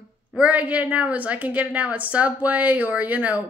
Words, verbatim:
where I get it now is I can get it now at Subway or, you know,